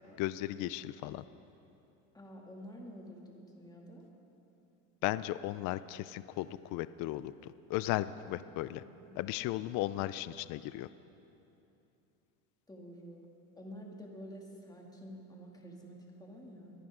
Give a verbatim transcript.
Gözleri yeşil falan. Aa, onlar ne olurdu bu dünyada? Bence onlar kesin kolluk kuvvetleri olurdu. Özel bir kuvvet böyle. Ya bir şey oldu mu onlar işin içine giriyor. Doğru. Onlar bir de böyle sakin ama karizmatik falan ya.